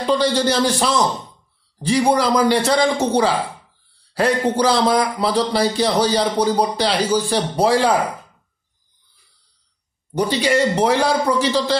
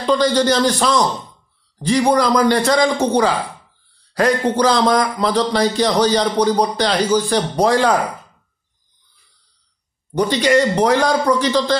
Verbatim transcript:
ক্ষেত্ৰতে যদি আমি চাওঁ যিবোৰ আমাৰ নেচাৰেল কুকুৰা সেই কুকুৰা আমাৰ মাজত নাইকিয়া হৈ ইয়াৰ পৰিৱৰ্তে আহি গৈছে ব্ৰইলাৰ। গতিকে এই ব্ৰইলাৰ প্ৰকৃততে